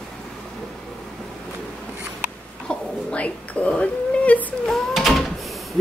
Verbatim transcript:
Oh my goodness, Mom.